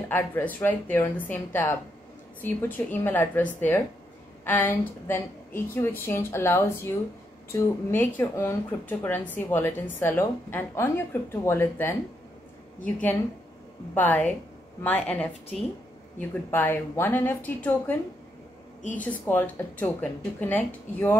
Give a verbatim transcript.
address right there on the same tab. So you put your email address there, and then E Q Exchange allows you to make your own cryptocurrency wallet in Celo, and on your crypto wallet then you can buy my N F T. You could buy one N F T token, each is called a token, to connect your